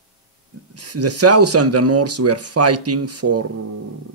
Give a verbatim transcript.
the South and the North were fighting for